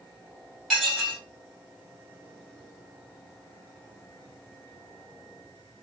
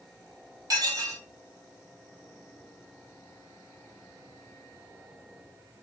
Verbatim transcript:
(no speech)